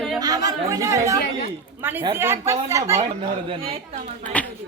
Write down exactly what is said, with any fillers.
আমার বোন মানে যে একবার